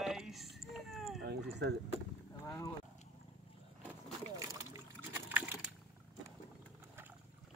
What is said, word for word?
Guys. Ang sister. Wow.